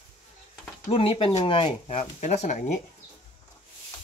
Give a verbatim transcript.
รุ่นนี้เป็นยังไงนะครับเป็นลักษณะอย่างนี้